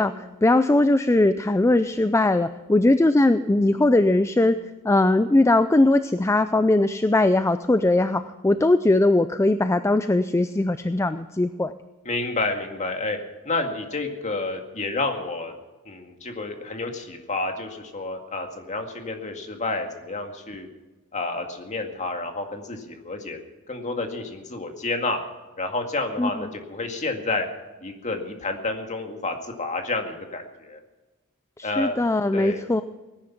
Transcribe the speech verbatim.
不要说就是谈论失败了，我觉得就算以后的人生呃，遇到更多其他方面的失败也好，挫折也好，我都觉得我可以把它当成学习和成长的机会。明白明白，哎，那你这个也让我嗯，这个很有启发，就是说啊、呃，怎么样去面对失败，怎么样去啊、呃、直面它，然后跟自己和解，更多的进行自我接纳，然后这样的话呢，就不会陷在一个泥潭当中无法自拔这样的一个感觉。是的，没错。